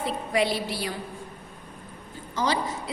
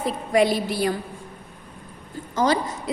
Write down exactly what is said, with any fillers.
equilibrium और